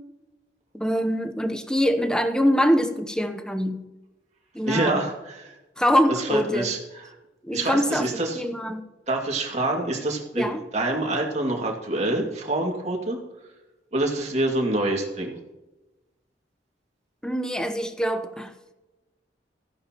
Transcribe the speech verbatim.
ähm, und ich die mit einem jungen Mann diskutieren kann. Genau. Ja, das freut Frauenquote. mich. Wie Ich weiß kommst du nicht, auf ist das das, Thema? darf ich fragen, ist das Ja. in deinem Alter noch aktuell, Frauenquote? Oder ist das wieder so ein neues Ding? Nee, also ich glaube,